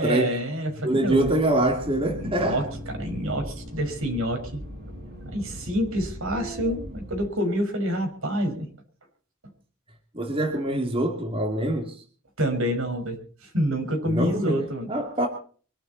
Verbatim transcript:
É, eu falei, de outra galáxia, né? Nhoque, cara, nhoque, que deve ser nhoque. Aí simples, fácil. Aí quando eu comi, eu falei, rapaz, velho. Você já comeu risoto, ao menos? Também não, velho. Nunca comi não, risoto, mano. Rapaz,